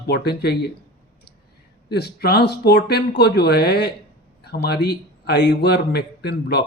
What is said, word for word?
ट्रांसपोर्टिन चाहिए। इस ट्रांसपोर्टिन को जो है हमारी आइवरमेक्टिन ब्लॉक